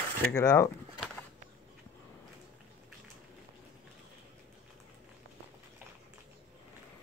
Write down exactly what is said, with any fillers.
Check it out.